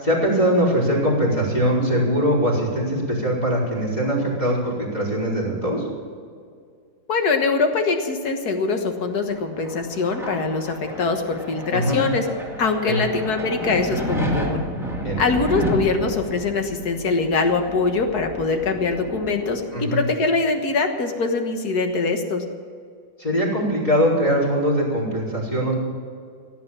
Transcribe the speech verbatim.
¿Se ha pensado en ofrecer compensación, seguro o asistencia especial para quienes sean afectados por filtraciones de datos? Bueno, en Europa ya existen seguros o fondos de compensación para los afectados por Ajá, filtraciones, aunque en Latinoamérica eso es poco común. bien. Algunos gobiernos ofrecen asistencia legal o apoyo para poder cambiar documentos y Ujú. proteger la identidad después de un incidente de estos. ¿Sería complicado crear fondos de compensación